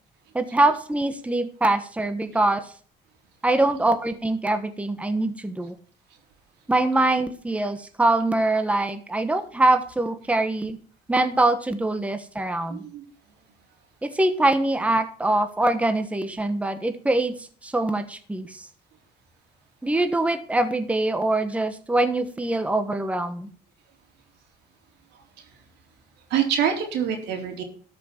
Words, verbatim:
It helps me sleep faster because I don't overthink everything I need to do. My mind feels calmer, like I don't have to carry mental to do list around. It's a tiny act of organization, but it creates so much peace. Do you do it every day or just when you feel overwhelmed? I try to do it every day,